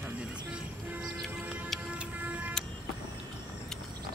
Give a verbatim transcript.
I'll do this.